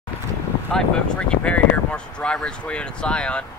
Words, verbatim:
Hi folks, Ricky Perry here at Marshall Dry Ridge Toyota in Scion.